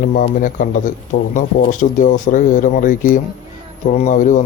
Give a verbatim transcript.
പാമ്പിനെ കണ്ടത്. തുടർന്ന് ഫോറസ്റ്റ് ഉദ്യോഗസ്ഥരെ വിവരമറിയിക്കുകയും തുടർന്ന് അവർ